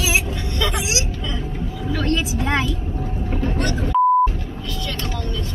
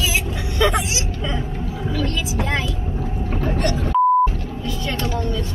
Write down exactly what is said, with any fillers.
I don't know, it's a guy. Let's check along this